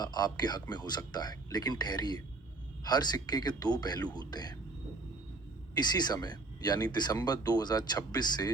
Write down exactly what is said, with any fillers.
आपके हक में हो सकता है, लेकिन ठहरिए, हर सिक्के के दो पहलू होते हैं। इसी समय यानी दिसंबर दो हज़ार छब्बीस से